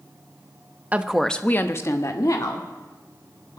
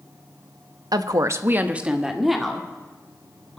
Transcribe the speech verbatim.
Of course, we understand that now.